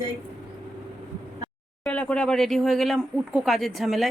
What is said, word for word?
বেলা করে আবার রেডি হয়ে গেলাম উটকো কাজের ঝামেলায়।